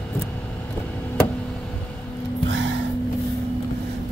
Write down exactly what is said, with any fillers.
(no speech)